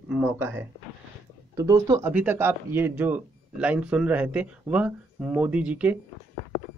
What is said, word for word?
मौका है। तो दोस्तों अभी तक आप ये जो लाइन सुन रहे थे वह मोदी जी के